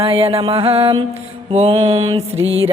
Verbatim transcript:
నమః. ఓం శ్రీ